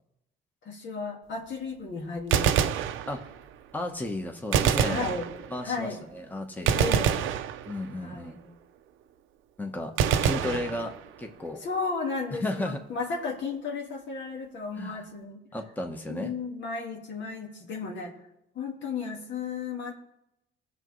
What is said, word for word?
私はアーチェリー部に入りました。あ、アーチェリーがそうですね。はい。回しましたね、アーチェリー。うんうんうん。なんか筋トレが結構そうなんですよ。まさか筋トレさせられるとは思わずにあったんですよね。毎日毎日でもね、本当に休ま